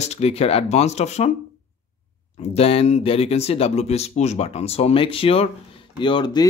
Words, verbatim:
click here advanced option. Then there you can see W P S push button. So make sure your this